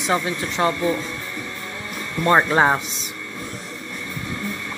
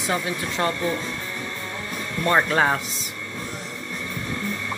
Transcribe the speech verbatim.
Yourself into trouble. Mark laughs.